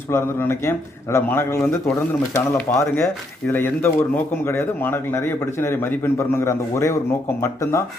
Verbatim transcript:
யூஸ்ஃபுல்லாக இருந்து நினைக்கிறேன். அதனால் மாணவர்கள் வந்து தொடர்ந்து நம்ம சேனலை பாருங்கள். இதில் எந்த ஒரு நோக்கமும் கிடையாது. மாணவர்கள் நிறைய படித்து நிறைய மதிப்பெண் பெறணுங்கிற அந்த ஒரே ஒரு நோக்கம் மட்டும்தான்.